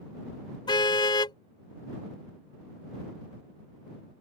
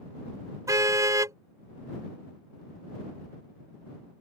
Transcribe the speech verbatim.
(no speech)